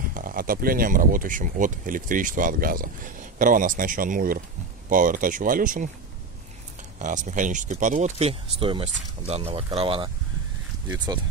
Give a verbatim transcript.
отоплением, работающим от электричества, от газа. Караван оснащен Mover Power Touch Evolution с механической подводкой. Стоимость данного каравана девятьсот